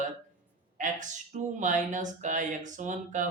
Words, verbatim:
x to minus का x one का